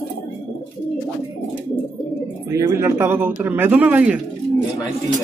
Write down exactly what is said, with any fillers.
तो ये भी लड़ता हुआ कबूतर है। मैदों में भाई है।